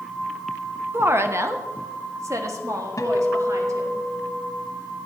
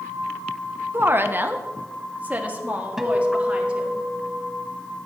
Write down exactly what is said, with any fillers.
"Coronel," said a small voice behind him.